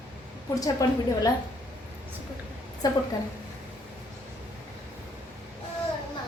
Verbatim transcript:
पुढच्या पण व्हिडिओला सपोर्ट करा.